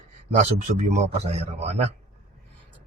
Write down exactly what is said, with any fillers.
nasubsob yung mga pasahero mo na.